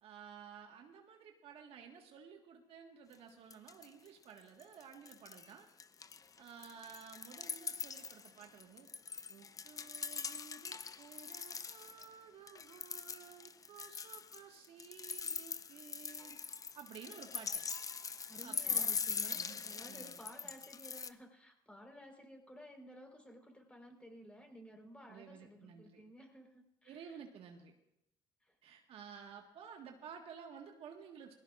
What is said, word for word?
ஆ அந்த மாதிரி பாடல் நான் என்ன சொல்லிக் குடுத்தேன்றத நான் சொல்லணும்னா, ஒரு இங்கிலீஷ் பாடல் அது. ஆங்கில பாடல் தான். ஆ முதல்ல சொல்லிக் குடுத்த பாட்டு வந்து அப்படின்னு ஒரு பாட்டு. அருமையா அப்போ இருந்துச்சுங்க. அதாவது பாடலாசிரியர் பாடலாசிரியர் கூட இந்த அளவுக்கு சொல்லிக் குடுத்துருப்பாங்களான்னு தெரியல. நீங்க ரொம்ப அழகா இறைவனுக்கு சொல்லிக் நன்றி. குடுத்துருக்கீங்க. இறைவனுக்கு நன்றி. ஆ அப்போ அந்த பாட்டெல்லாம் வந்து குழந்தைங்களுக்கு